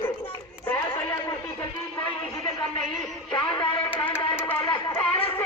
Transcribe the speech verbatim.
बहुत बढ़िया कुश्ती चलती, कोई किसी से कम नहीं, शानदार और शानदार मुकाबला।